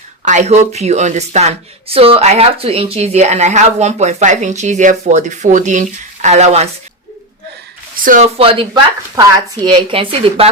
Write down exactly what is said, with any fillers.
I hope you understand. So I have two inches here and I have one point five inches here for the folding allowance. So for the back part here, you can see the back